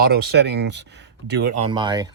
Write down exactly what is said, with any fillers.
auto settings do it on my